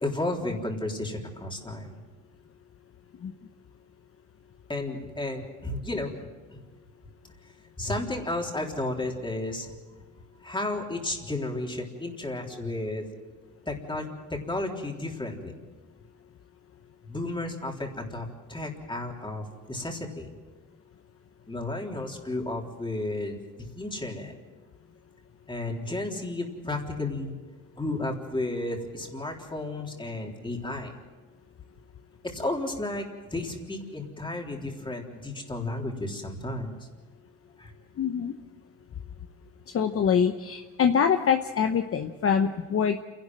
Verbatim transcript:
evolving conversation across time. And and you know, something else I've noticed is how each generation interacts with techno- technology differently. Boomers often adopt tech out of necessity. Millennials grew up with the internet, and Gen Z practically grew up with smartphones and A I. It's almost like they speak entirely different digital languages sometimes. Mhm. Totally. And that affects everything from work